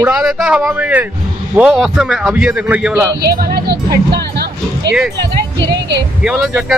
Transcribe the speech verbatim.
उड़ा देता है हवा में ये, वो औसम है। अब ये देख लो ये वाला ये वाला जो झटका है ना, ये लगा है गिरेंगे, ये वाला झटका